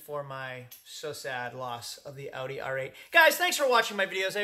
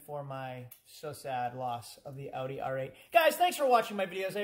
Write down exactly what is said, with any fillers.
for my so sad loss of the Audi R eight. Guys, thanks for watching my videos. I